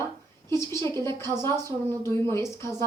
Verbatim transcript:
hiçbir şekilde kaza sorunu duymayız. Kaza